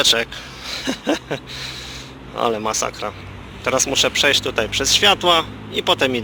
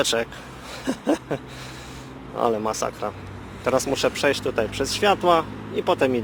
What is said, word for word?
Ale masakra. Teraz muszę przejść tutaj przez światła i potem idę.